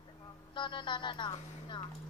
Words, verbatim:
No, no, no, no, no, no.